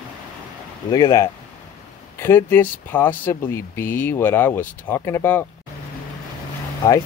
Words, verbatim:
Look at that. Could this possibly be what I was talking about? I